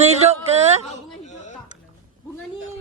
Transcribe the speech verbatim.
Joker.